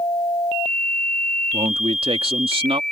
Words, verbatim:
Won't we take some snuff?